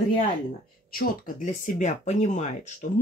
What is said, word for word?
реально четко для себя понимает, что